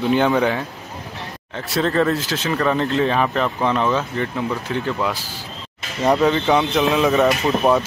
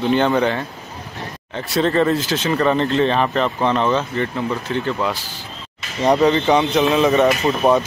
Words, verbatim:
दुनिया में रहें। एक्सरे का रजिस्ट्रेशन कराने के लिए यहाँ पे आपको आना होगा गेट नंबर थ्री के पास। यहाँ पे अभी काम चलने लग रहा है फुटपाथ